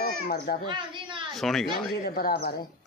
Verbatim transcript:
मरदा पे सोनी जी के बराबर है।